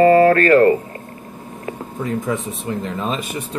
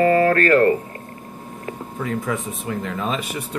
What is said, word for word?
Audio. Pretty impressive swing there. Now that's just